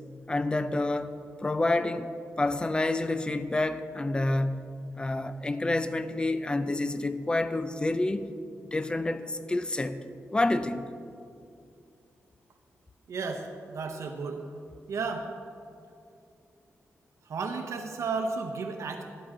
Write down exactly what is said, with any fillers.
and that uh, providing personalized feedback and uh, uh, encouragemently, and this is required to very different skill set. What do you think? Yes, that's a good. Yeah, online classes also give access